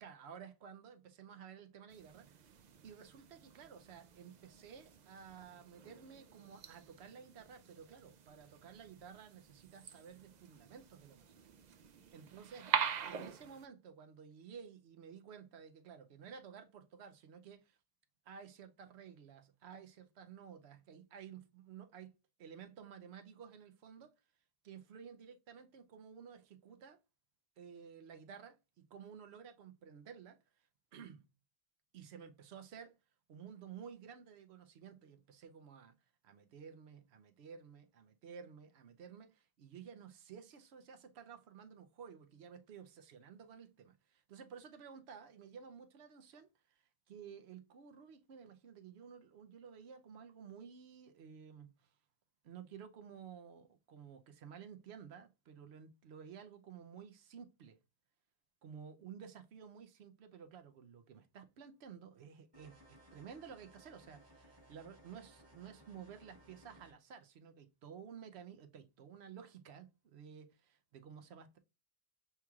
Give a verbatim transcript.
claro, ahora es cuando empecemos a ver el tema de la guitarra. Y resulta que, claro, o sea, empecé a meterme como a tocar la guitarra, pero claro, para tocar la guitarra necesitas saber de fundamentos de la música. Entonces, en ese momento, cuando llegué y me di cuenta de que, claro, que no era tocar por tocar, sino que hay ciertas reglas, hay ciertas notas, que hay, hay, no, hay elementos matemáticos en el fondo que influyen directamente en cómo uno ejecuta eh, la guitarra y cómo uno logra comprenderla. Y se me empezó a hacer un mundo muy grande de conocimiento y empecé como a, a meterme, a meterme, a meterme, a meterme y yo ya no sé si eso ya se está transformando en un hobby porque ya me estoy obsesionando con el tema. Entonces por eso te preguntaba y me llama mucho la atención que el cubo Rubik, mira, imagínate que yo, uno, yo lo veía como algo muy... Eh, no quiero como, como que se malentienda, pero lo, lo veía algo como muy simple. Como un desafío muy simple, pero claro, con lo que me estás planteando es, es, es tremendo lo que hay que hacer. O sea, la, no, es, no es mover las piezas al azar, sino que hay todo un mecanismo, hay toda una lógica de, de cómo se llama,